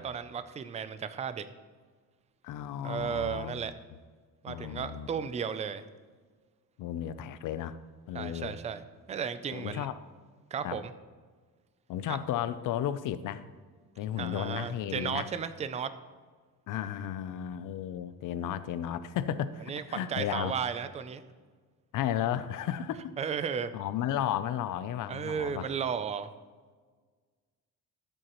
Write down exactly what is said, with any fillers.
ตอนนั้นวัคซีนแมนมันจะฆ่าเด็กเออนั่นแหละมาถึงก็ตุ้มเดียวเลยมุมเดียวแตกเลยเนาะใช่ใช่ใช่แต่จริงๆเหมือนครับผมผมชอบตัวตัวลูกศิษย์นะเป็นหุ่นยนต์นะเจนอสใช่ไหมเจนอสอ่าเออเจนอสเจนอสอันนี้ขวัญใจสาววายแล้วนะตัวนี้ใช่แล้วเอออ๋อมันหล่อมันหล่อใช่ป่ะเออมันหล่อ